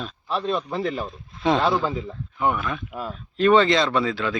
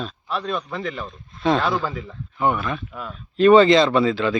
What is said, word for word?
ಆದ್ರೆ ಇವತ್ತು ಬಂದಿಲ್ಲ ಅವರು, ಯಾರು ಬಂದಿಲ್ಲ. ಹೌದಾ? ಇವಾಗ ಯಾರು ಬಂದಿದ್ರು ಅದಕ್ಕೆ?